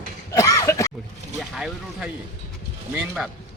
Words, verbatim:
ये highway route है, ये मेन बात